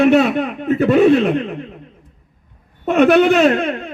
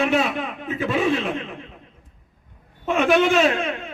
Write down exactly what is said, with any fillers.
ಇದಕ್ಕೆ ಬರುವುದಿಲ್ಲ. ಅದಲ್ಲದೆ